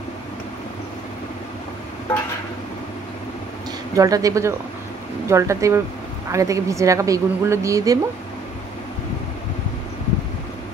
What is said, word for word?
জলটা দেবো, জলটাতে এবার আগে থেকে ভেজে রাখা বেগুনগুলো দিয়ে দেবো।